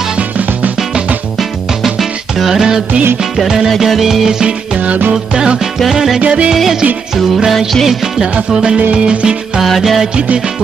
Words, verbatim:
Ya Rabbi garana jabeesi ya Gooftaa garana jabeesi suuraan ishee naaf balleessi haadha jite